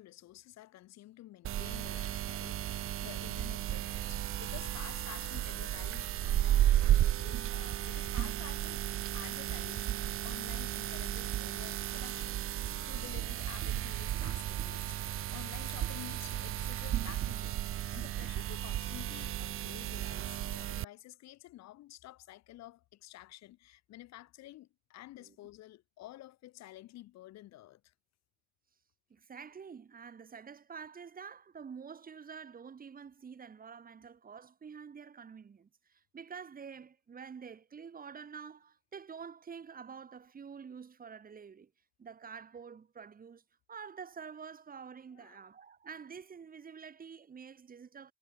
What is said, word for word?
resources are consumed to maintain the internet presence. Because fast fashion advertising because fast fashion advertising online encourages overproduction, mobility, avenues, plastic use. Online shopping leads to excessive packaging, and the pressure to constantly upgrade device, devices creates a non-stop cycle of extraction, manufacturing, and disposal, all of which silently burden the earth. Exactly. And the saddest part is that the most users don't even see the environmental cost behind their convenience because they when they click order now, they don't think about the fuel used for a delivery, the cardboard produced, or the servers powering the app. And this invisibility makes digital